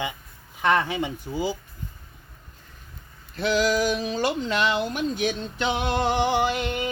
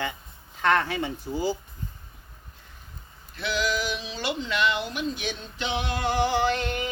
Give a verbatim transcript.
ถ้าให้มันสุกถึงลมหนาวมันเย็นจอย